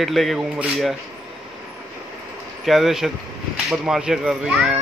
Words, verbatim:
लेके घूम रही है, कैसे बदमाशियाँ कर रही हैं।